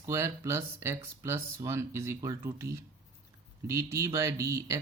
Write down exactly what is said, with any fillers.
square plus x plus one is equal to t dt by dx